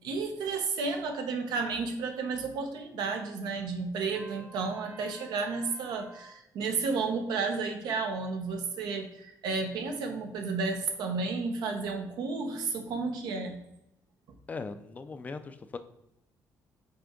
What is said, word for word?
e crescendo academicamente para ter mais oportunidades, né, de emprego, então, até chegar nessa, nesse longo prazo aí que é a ONU. Você é, pensa em alguma coisa dessa também, em fazer um curso? Como que é? É, no momento eu estou, fa-